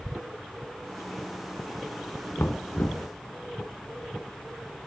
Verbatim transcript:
(no speech)